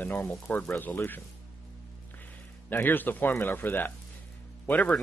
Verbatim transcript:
the normal chord resolution. Now here's the formula for that. Whatever